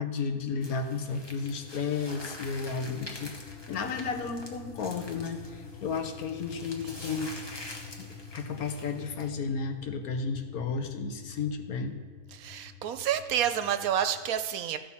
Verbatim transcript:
de, de lidar com certos estresses e a gente... Na verdade, eu não concordo, né? Eu acho que a gente tem a capacidade de fazer, né, aquilo que a gente gosta e se sente bem. Com certeza, mas eu acho que assim,